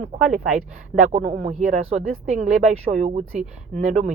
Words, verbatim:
qualified ndakono umuhira. So this thing leba ishoyo ukuthi nendo